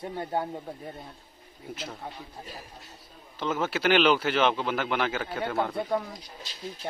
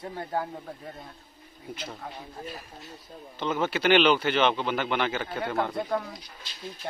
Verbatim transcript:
मैदान में बंधे रहे हैं। अच्छा, तो लगभग कितने लोग थे जो आपको बंधक बना के रखे थे? कम से कम